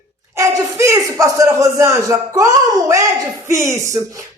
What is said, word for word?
É difícil, pastora Rosângela? Como é difícil?